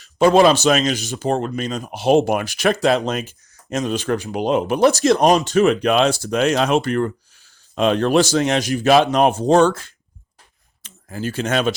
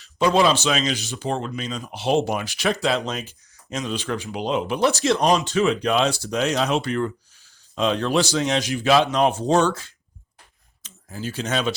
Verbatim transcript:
But what I'm saying is your support would mean a whole bunch. Check that link in the description below. But let's get on to it, guys, today. I hope you, uh, you're listening as you've gotten off work and you can have a